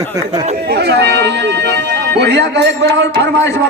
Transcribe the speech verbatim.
बुढ़िया का एक बार और फरमाइश